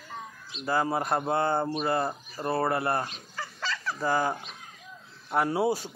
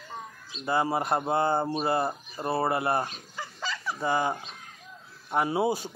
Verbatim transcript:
دا مرحبا موږ روړله دا انوس